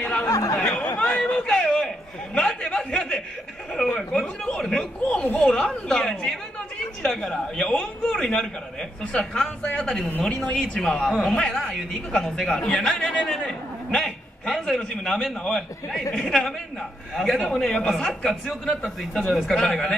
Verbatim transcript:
お前向かいおい待て待て待ておいこっちのゴールね向こうもゴールあんだろいや自分の陣地だからいやオウンゴールになるからねそしたら関西あたりのノリのいいチームはお前な言うて行く可能性があるいやないないないないない関西のチームなめんなおいなめんないやでもねやっぱサッカー強くなったって言ったじゃないですか彼がね